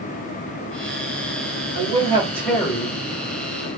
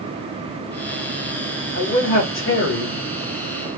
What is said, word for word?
I will have Terry.